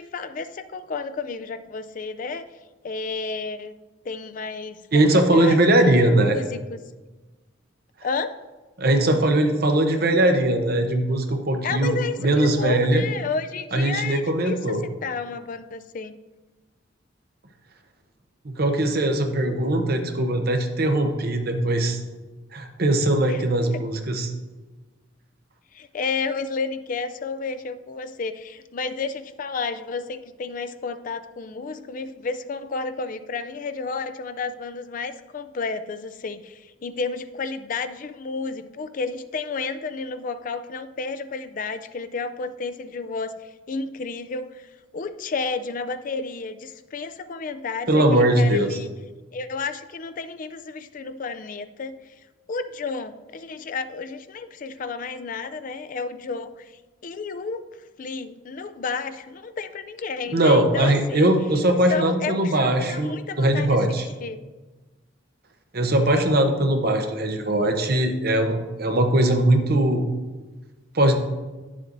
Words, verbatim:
Fala, vê se você concorda comigo, já que você, né, é, tem mais E a gente só falou de familiaridade velharia, com né? músicos. Hã? A gente só falou, falou de velharia, né? De música um Ah, mas é pouquinho isso que é menos bom, velha, né? Hoje em a dia gente nem é difícil comentou. citar uma banda assim. Qual que é a sua pergunta? Desculpa, eu até te interrompi depois, pensando aqui nas músicas. É, o Slane Castle mexeu com você. Mas deixa eu te falar, de você que tem mais contato com músico, me vê se concorda comigo. Pra mim, Red Hot é uma das bandas mais completas, assim, em termos de qualidade de música. Porque a gente tem o Anthony no vocal que não perde a qualidade, que ele tem uma potência de voz incrível. O Chad na bateria dispensa comentários, Pelo é aquele amor de cara Deus. ali. Eu acho que não tem ninguém para substituir no planeta. O John, a gente, a, a gente nem precisa de falar mais nada, né? É o John. E o Flea no baixo não tem pra ninguém, né? Não, Então, a- assim, eu, eu sou são, apaixonado é pelo música que dá baixo muita do Red vontade de Hot. assistir. Eu sou apaixonado pelo baixo do Red Hot. É, é uma coisa muito.